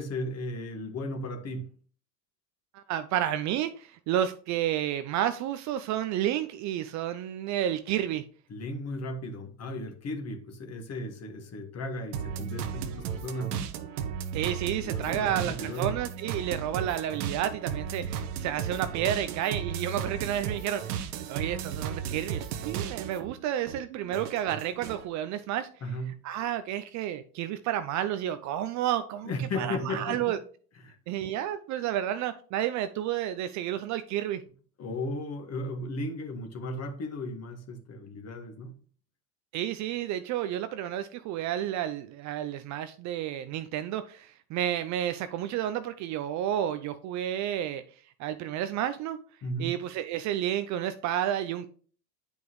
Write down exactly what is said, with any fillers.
es el el bueno para ti? Ah, para mí, los que más uso son Link y son el Kirby. Link muy rápido. Ah, y el Kirby, pues ese se se traga y se convierte en muchas personas. Sí, sí, se traga a las personas, sí, y le roba la la habilidad, y también se se hace una piedra y cae. Y yo me acuerdo que una vez me dijeron: "Oye, ¿estás usando Kirby?". Sí, me me gusta, es el primero que agarré cuando jugué un Smash. Ajá. "Ah, que es que Kirby es para malos". Y yo: "¿Cómo? ¿Cómo que para malos?". Y ya, pues, la verdad no, nadie me detuvo de de seguir usando al Kirby. Oh, eh, Link mucho más rápido y más, este, habilidades, ¿no? Sí, sí, de hecho, yo la primera vez que jugué al al al Smash de Nintendo, me me sacó mucho de onda porque yo yo jugué al primer Smash, ¿no? Y, Ujú. pues, es el Link con una espada y un